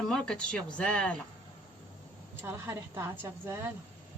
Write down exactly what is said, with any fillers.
المر كتجي غزاله صراحه ريحتها عرفتها غزاله.